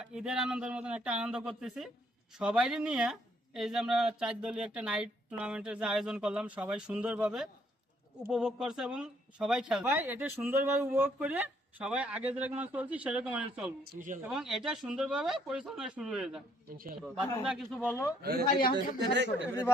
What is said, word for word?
ঈদের আনন্দের মতন একটা আনন্দ করতেছি সবাইকে নিয়ে। এই যে আমরা চার দলীয় একটা নাইট টুর্নামেন্টের যে আয়োজন করলাম, সবাই সুন্দরভাবে উপভোগ করছে এবং সবাই খেলে। ভাই এটা সুন্দরভাবে উপভোগ করে সবাই আগে যেরকম চলছি সেরকম চলবো এবং এটা সুন্দরভাবে পরিচালনা শুরু হয়ে যাক। বাচ্চারা কিছু বলো।